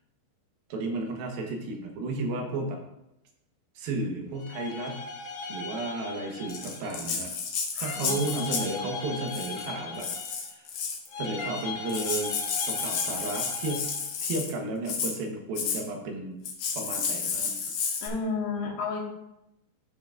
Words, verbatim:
ตัวนี้มันค่อนข้างเซนซิทีฟนะคุณอุ้ยคิดว่าพวกแบบสื่อพวกไทยรัฐหรือว่าอะไรสื่อต่างๆเนี่ยถ้าเขานำเสนอเขาควรเสนอข่าวแบบเสนอข่าวเป็นเธอกับข่าวสาระเทียบเทียบกันแล้วเนี่ยเปอร์เซ็นต์ควรจะมาเป็นประมาณไหนนะเออเอา